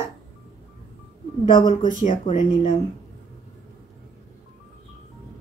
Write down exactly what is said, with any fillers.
Double ক্রোশিয়া করে নিলাম।